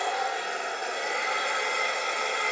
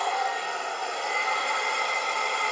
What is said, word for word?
(no speech)